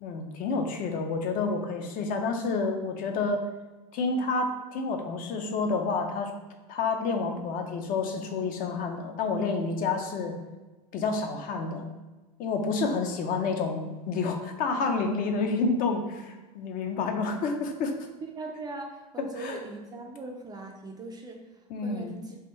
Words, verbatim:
嗯，挺有趣的，我觉得我可以试一下。但是我觉得听他听我同事说的话，他他练完普拉提之后是出一身汗的，但我练瑜伽是比较少汗的，因为我不是很喜欢那种流大汗淋漓的运动，你明白吗？对呀，对呀，我觉得瑜伽或者普拉提都是会让你嗯。肌